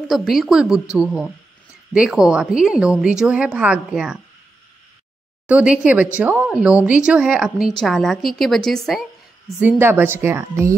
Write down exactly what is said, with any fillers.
तो बिल्कुल बुद्धू हो। देखो अभी लोमड़ी जो है भाग गया। तो देखिए बच्चों, लोमड़ी जो है अपनी चालाकी की वजह से जिंदा बच गया। नहीं